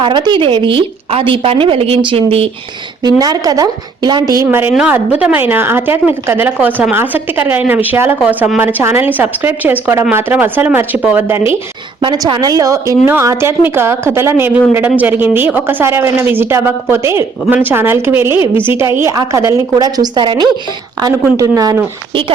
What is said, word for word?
పార్వతీదేవి ఆ దీపాన్ని వెలిగించింది. విన్నారు కదా, ఇలాంటి మరెన్నో అద్భుతమైన ఆధ్యాత్మిక కథల కోసం, ఆసక్తికరమైన విషయాల కోసం మన ఛానల్ని సబ్స్క్రైబ్ చేసుకోవడం మాత్రం అస్సలు మర్చిపోవద్దండి. మన ఛానల్లో ఎన్నో ఆధ్యాత్మిక కథలు అనేవి ఉండడం జరిగింది. ఒక్కసారి ఎవరైనా విజిట్ అవ్వకపోతే మన ఛానల్కి వెళ్ళి విజిట్ అయ్యి ఆ కథల్ని కూడా చూస్తారని అనుకుంటున్నాను. ఈ